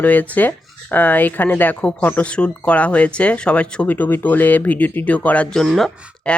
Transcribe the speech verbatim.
রয়েছে। এখানে দেখো ফটোশুট করা হয়েছে, সবাই ছবি টবি তোলে ভিডিও টিডিও করার জন্য।